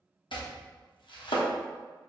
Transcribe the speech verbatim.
(no speech)